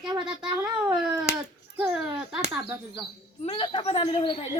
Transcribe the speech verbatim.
ከመጠጣህ ነው። ጠጣበት እዛው ምን ልጠጣበት አለ